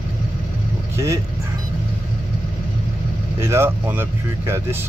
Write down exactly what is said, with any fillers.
Ok. Et là, on n'a plus qu'à descendre.